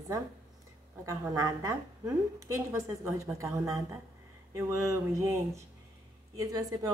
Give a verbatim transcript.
Macarronada. Hum? Quem de vocês gosta de macarronada? Eu amo, gente. E esse vai ser meu